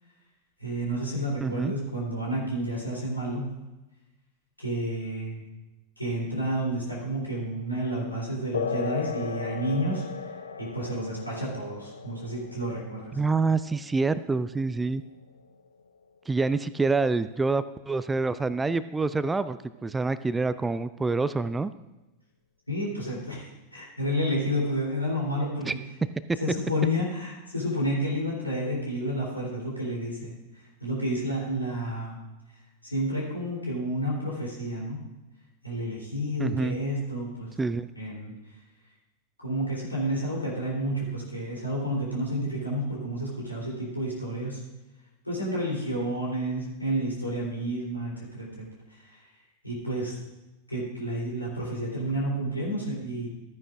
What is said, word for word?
Eh, no sé si la Ujú. recuerdes cuando Anakin ya se hace malo, que, que entra donde está como que una de las bases de los Jedi y hay niños y pues se los despacha a todos. No sé si lo recuerdas. Ah, sí, cierto, sí, sí. Que ya ni siquiera el Yoda pudo hacer, o sea, nadie pudo hacer nada porque pues Anakin era como muy poderoso, ¿no? Sí, pues eh, era el elegido, pues era lo malo porque se suponía, se suponía que él iba a traer equilibrio a la fuerza, es lo que le dice. Es lo que dice la, la... Siempre hay como que una profecía, ¿no? El elegido, Ujú. que esto, pues Sí, sí. en, como que eso también es algo que atrae mucho, pues que es algo con lo que todos nos identificamos porque hemos escuchado ese tipo de historias, pues en religiones, en la historia misma, etcétera, etcétera. Y pues que la, la profecía termina no cumpliéndose y